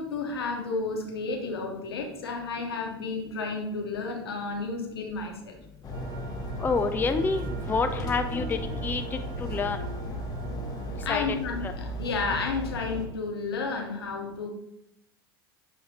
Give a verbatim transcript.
To have those creative outlets, I have been trying to learn a new skill myself. Oh, really? What have you dedicated to learn? I'm Decided to learn? yeah, I'm trying to learn how to